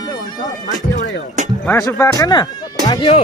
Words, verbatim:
मान्छे एउटै हो। मासु पाकेन? पाक्यो।